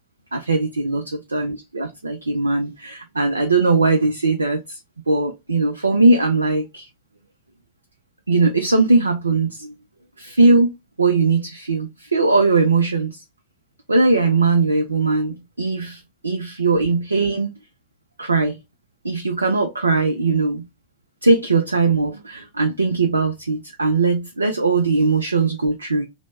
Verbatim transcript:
I've heard it a lot of times. You act like a man, and I don't know why they say that, but you know, for me, I'm like, you know, if something happens, feel what you need to feel. Feel all your emotions. Whether you're a man, you're a woman. If if you're in pain, cry. If you cannot cry, you know, take your time off and think about it and let let all the emotions go through.